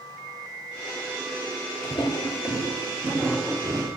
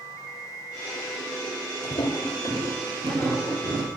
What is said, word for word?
(no speech)